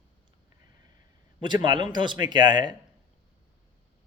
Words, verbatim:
मुझे मालूम था उसमें क्या है।